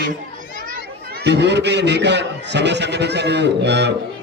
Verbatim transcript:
ते ਹੋਰ ਵੀ ਅਨੇਕਾਂ ਸਮੇਂ ਸਮੇਂ ਤੇ ਸਾਨੂੰ